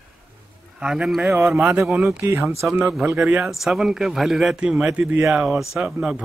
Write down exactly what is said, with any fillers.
आंगन में और महादेव की हम सब नग भल करिया सबन के भली रहती मैती दिया और सब नग